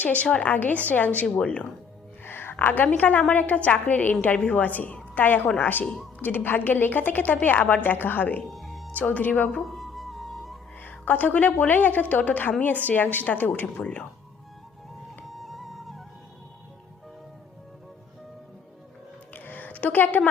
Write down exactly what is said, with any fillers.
শেষ হওয়ার আগেই শ্রেয়াংশী বলল, আগামীকাল আমার একটা চাকরির ইন্টারভিউ আছে, তাই এখন আসি। যদি ভাগ্যে লেখা থাকে তবে আবার দেখা হবে চৌধুরীবাবু। কথাগুলো বলেই একটা টোটো থামিয়ে শ্রেয়াংশী তাতে উঠে পড়ল। তোকে একটা